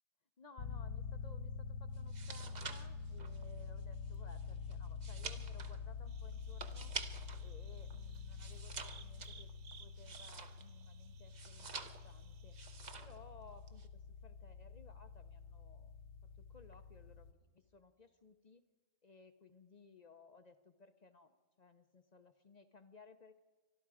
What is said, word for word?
No, no, mi è stato, mi è stato fatto un'offerta e ho detto, vabbè, perché no? Cioè, io mi ero guardata un po' intorno e mm, non avevo trovato niente che poteva minimamente essere interessante. Però, appunto, questa offerta è arrivata, mi hanno fatto il colloquio, loro mi, mi sono piaciuti e quindi ho, ho detto perché no? Cioè, nel senso, alla fine cambiare per...